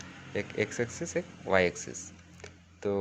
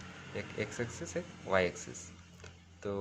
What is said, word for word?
एक x axis एक Y axis. तो